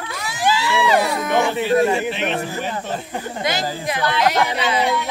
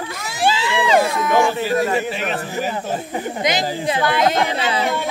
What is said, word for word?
No, que tengas un cuento. Tenga,